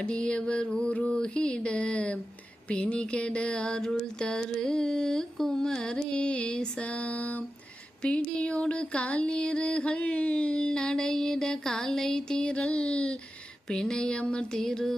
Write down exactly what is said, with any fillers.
அடியவர் உருகிட பிணிகெட அருள் தரு குமரேசா. பிடியோடு காலிறுகள் நடையிட காலை தீரல் பிணையமர் திரு